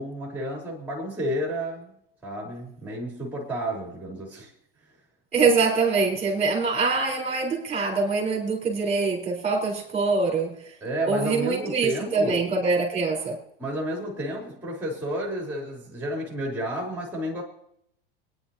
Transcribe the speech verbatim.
uma criança bagunceira, sabe? Meio insuportável, digamos assim. Exatamente. É, me- é ma- ah, é mal educada, a mãe não educa direito, falta de couro. É, mas ao Ouvi muito mesmo isso também tempo, quando eu era criança. mas ao mesmo tempo, os professores, eles geralmente me odiavam, mas também gostavam